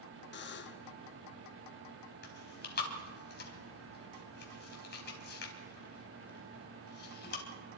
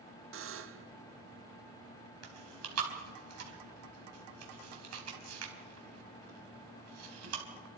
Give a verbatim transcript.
(no speech)